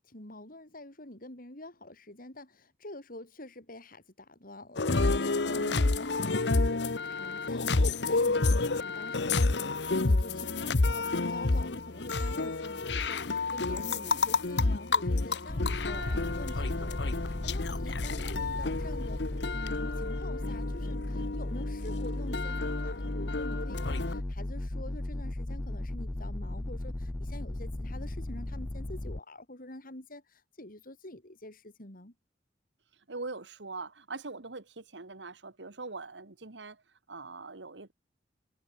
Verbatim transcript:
挺矛盾在于说你跟别人约好了时间，但这个时候确实被孩子打断了。孩子说就这段时间可能是你比较忙，或者说你现在有些其他的事情，让他们先自己玩，或者说让他们先自己去做自己的一些事情呢？哎，我有说，而且我都会提前跟他说，比如说我嗯今天呃有一